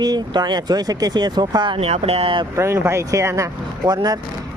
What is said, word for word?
તો અહીંયા જોઈ શકીએ છીએ સોફા અને આપણે પ્રવીણભાઈ છે આના ઓનર